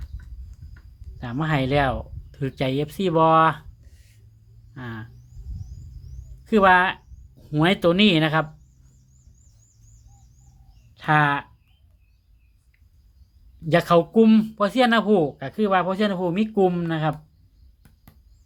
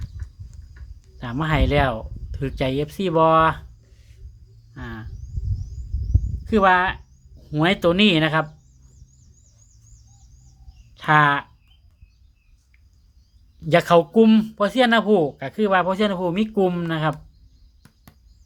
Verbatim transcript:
ถามมาให้แล้วถือใจ เอฟ ซี บ่อ่าคือว่าหวยตัวนี้นะครับถ้าอยากเข้ากลุ่มพ่อเซียนนาภูก็คือว่าพ่อเซียนนาภูมีกลุ่มนะครับ